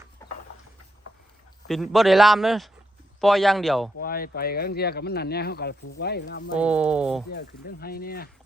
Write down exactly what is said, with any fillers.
เป็นบ่ได้ลามเนอะปล่อยอย่างเดียวปล่อยไปกันเสียกับมันนั่นเนี่ยเขาก็ผูกไว้ลามไว้โอ้เสียขึ้นทั้งให้เนี่ย